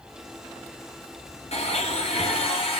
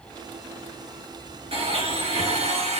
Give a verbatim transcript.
(no speech)